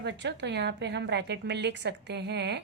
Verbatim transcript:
बच्चों तो यहाँ पे हम ब्रैकेट में लिख सकते हैं